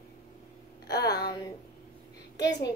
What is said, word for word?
um, Disney